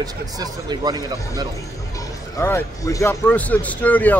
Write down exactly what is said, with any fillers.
It's consistently running it up the middle. All right, we've got Bruce in studio.